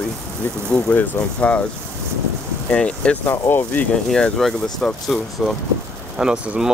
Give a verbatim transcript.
You can Google his um, page. And it's not all vegan. He has regular stuff too. So I know since